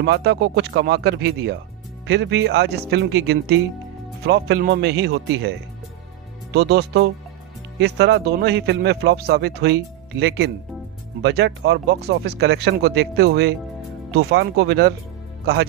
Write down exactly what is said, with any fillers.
निर्माता को कुछ कमाकर भी दिया, फिर भी आज इस फिल्म की गिनती फ्लॉप फिल्मों में ही होती है। तो दोस्तों, इस तरह दोनों ही फिल्में फ्लॉप साबित हुई, लेकिन बजट और बॉक्स ऑफिस कलेक्शन को देखते हुए तूफान को विनर कहा